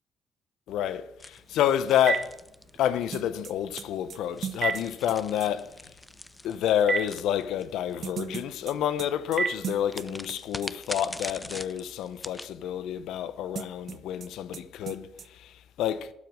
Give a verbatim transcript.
Right. So is that, I mean, you said that's an old school approach. Have you found that there is like a divergence among that approach? Is there like a new school of thought that there is some flexibility about around when somebody could, like,